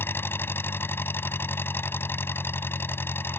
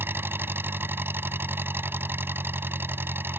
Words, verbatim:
(no speech)